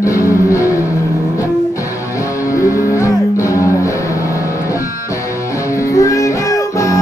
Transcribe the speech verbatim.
(no speech)